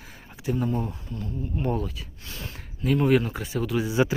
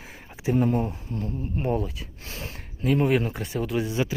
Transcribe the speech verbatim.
активна молодь. Неймовірно красиво, друзі. За